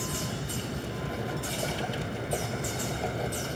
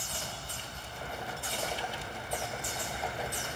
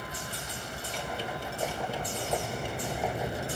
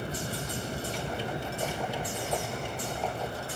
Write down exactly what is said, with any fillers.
(no speech)